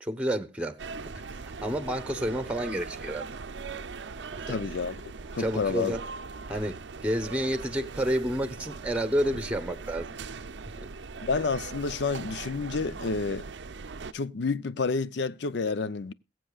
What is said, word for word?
Çok güzel bir plan. Ama banka soyman falan gerekecek herhalde. Tabii canım. Çabuk yolda. Hani gezmeye yetecek parayı bulmak için herhalde öyle bir şey yapmak lazım. Ben aslında şu an düşününce e, çok büyük bir paraya ihtiyaç yok eğer hani